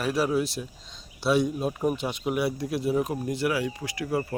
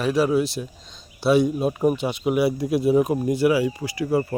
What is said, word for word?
চাহিদা রয়েছে, তাই লটকন চাষ করলে একদিকে যেরকম নিজেরাই পুষ্টিকর